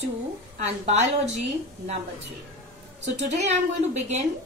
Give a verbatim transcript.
two and biology number three. So today I am going to begin